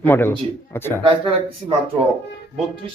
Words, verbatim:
Model. আচ্ছা, প্রাইসটা রাখতেছি মাত্র বত্রিশ